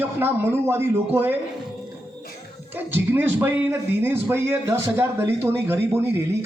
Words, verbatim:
ભાજપના મનુવાદી લોકોએ કે જિગ્નેશભાઈ અને દિનેશભાઈએ દસ હજાર દલિતોની ગરીબોની રેલી